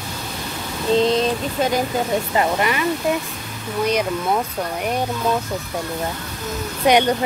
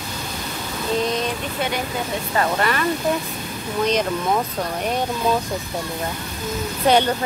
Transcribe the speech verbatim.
y diferentes restaurantes. Muy hermoso, hermoso este lugar. Se los